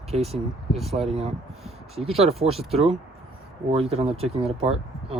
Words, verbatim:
casing is sliding out. So you can try to force it through, or you could end up taking it apart. Um,